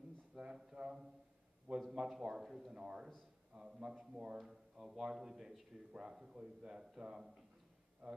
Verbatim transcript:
that um, was much larger than ours, uh, much more uh, widely based geographically, that um, uh,